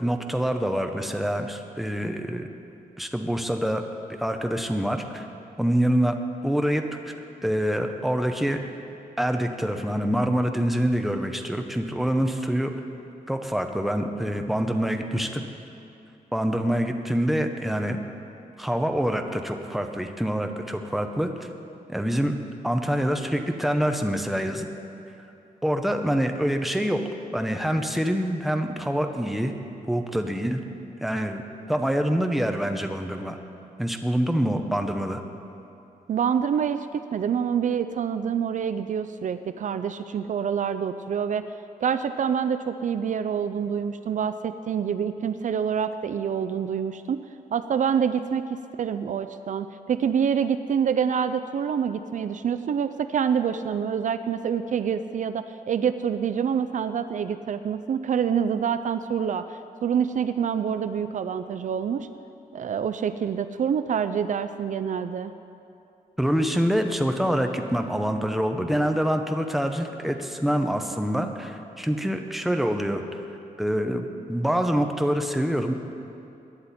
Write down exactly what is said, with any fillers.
noktalar da var. Mesela e, işte Bursa'da bir arkadaşım var. Onun yanına uğrayıp e, oradaki Erdek tarafına, hani Marmara Denizi'ni de görmek istiyorum. Çünkü oranın suyu çok farklı. Ben e, Bandırma'ya gitmiştim. Bandırma'ya gittiğimde yani hava olarak da çok farklı, iklim olarak da çok farklı. Yani bizim Antalya'da sürekli terlersin mesela yazın. Orada hani öyle bir şey yok. Hani hem serin hem hava iyi, soğuk da değil. Yani tam ayarında bir yer bence Bandırma. Hiç bulundun mu Bandırma'da? Bandırma'ya hiç gitmedim ama bir tanıdığım oraya gidiyor sürekli. Kardeşi çünkü oralarda oturuyor ve gerçekten ben de çok iyi bir yer olduğunu duymuştum. Bahsettiğin gibi iklimsel olarak da iyi olduğunu duymuştum. Aslında ben de gitmek isterim o açıdan. Peki bir yere gittiğinde genelde turla mı gitmeyi düşünüyorsun yoksa kendi başına mı? Özellikle mesela ülke gezisi ya da Ege turu diyeceğim ama sen zaten Ege tarafındasın. Karadeniz'de zaten turla. Turun içine gitmen bu arada büyük avantajı olmuş. Ee, o şekilde tur mu tercih edersin genelde? Turun içinde çalışan olarak gitmem avantajı oldu. Genelde ben turu tercih etmem aslında. Çünkü şöyle oluyor. Ee, bazı noktaları seviyorum.